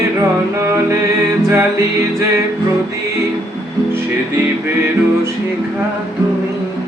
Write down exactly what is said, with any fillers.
রণলে জ্বালি যে প্রদীপ সে দ্বীপেরও শিখা তুমি।